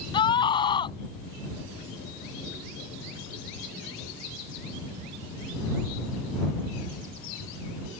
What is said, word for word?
(no speech)